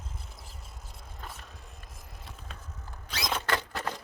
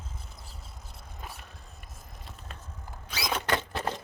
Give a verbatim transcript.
(no speech)